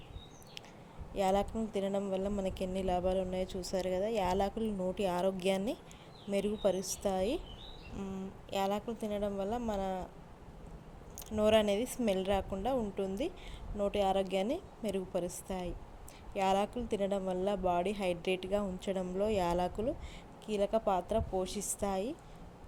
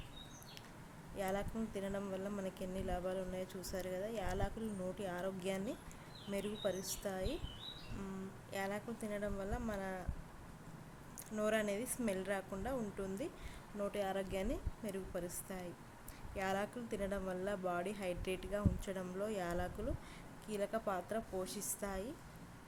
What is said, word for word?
యాలకులను తినడం వల్ల మనకి ఎన్ని లాభాలు ఉన్నాయో చూసారు కదా. యాలకులు నోటి ఆరోగ్యాన్ని మెరుగుపరుస్తాయి. యాలకులు తినడం వల్ల మన నోరు అనేది స్మెల్ రాకుండా ఉంటుంది, నోటి ఆరోగ్యాన్ని మెరుగుపరుస్తాయి. యాలకులు తినడం వల్ల బాడీ హైడ్రేట్గా ఉంచడంలో యాలకులు కీలక పాత్ర పోషిస్తాయి.